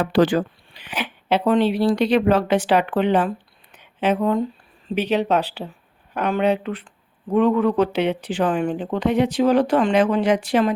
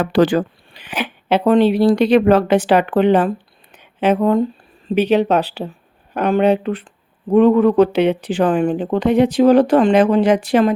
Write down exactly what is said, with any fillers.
তোজো। এখন ইভিনিং থেকে ব্লগটা স্টার্ট করলাম। এখন বিকেল পাঁচটা, আমরা একটু ঘুরু ঘুরু করতে যাচ্ছি সবাই মিলে। কোথায় যাচ্ছি বলো তো? আমরা এখন যাচ্ছি আমার